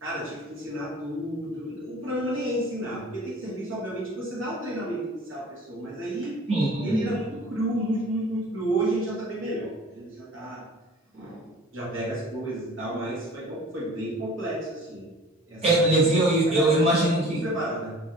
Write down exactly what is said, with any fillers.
Cara, tinha que ensinar tudo. O problema nem é ensinar, porque tem serviço, obviamente, que você dá o treinamento inicial à pessoa, mas aí ele era Sim. muito cru, muito, muito, muito cru. Hoje a gente já tá bem melhor. Hoje a gente já tá já pega as coisas e tal, mas foi co foi bem complexo, assim. É, Essa Levi, eu, eu imagino imagino que que. preparada.